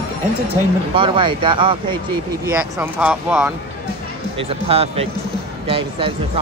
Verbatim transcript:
Entertainment. By the way, that Arcade G P P X on part one is a perfect game sense.